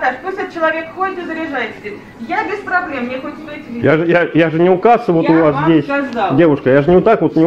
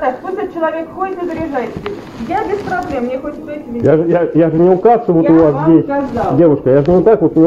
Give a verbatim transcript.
Пусть этот человек ходит и заряжается. Я без проблем, мне хоть стоит видеть. Я, я, я же не указ вот я у вас здесь. Сказал. Девушка, я же не вот так вот не